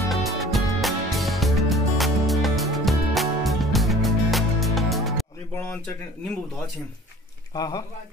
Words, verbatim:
बनाउन चटनी निम्बु धो छिम। हाँ हाँ